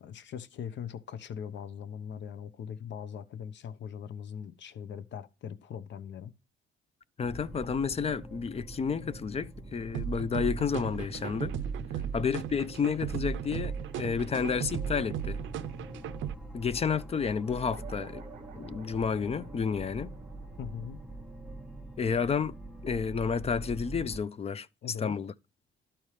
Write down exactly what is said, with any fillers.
Açıkçası keyfimi çok kaçırıyor bazı zamanlar, yani okuldaki bazı akademisyen hocalarımızın şeyleri, dertleri, problemleri. Evet abi, adam mesela bir etkinliğe katılacak. Ee, bak daha yakın zamanda yaşandı. Abi herif bir etkinliğe katılacak diye e, bir tane dersi iptal etti. Geçen hafta, yani bu hafta Cuma günü, dün yani. Hı hı. Ee, adam e, normal tatil edildi ya bizde okullar Evet. İstanbul'da.